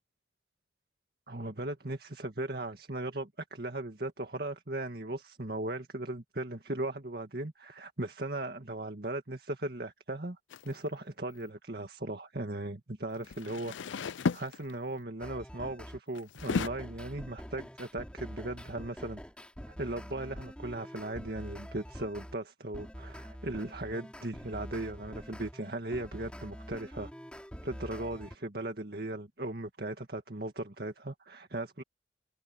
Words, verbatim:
هو بلد نفسي أسافرها عشان أجرب أكلها بالذات، وحوار أكل ده يعني بص موال كده لازم نتكلم فيه لوحده بعدين. بس أنا لو على البلد نفسي أسافر لأكلها، نفسي أروح إيطاليا لأكلها الصراحة. يعني أنت عارف اللي هو حاسس إن هو من اللي أنا بسمعه وبشوفه أونلاين، يعني محتاج أتأكد بجد هل مثلا الأطباق اللي احنا بناكلها في العادي، يعني البيتزا والباستا والحاجات دي العادية اللي بنعملها في البيت، يعني هل هي بجد مختلفة للدرجة دي في بلد اللي هي الأم بتاعتها بتاعت المصدر بتاعتها؟ يعني الناس كلها